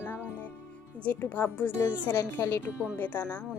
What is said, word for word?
না, মানে যেটু ভাব বুঝলে স্যালাইন খাইলে একটু কমবে তা না।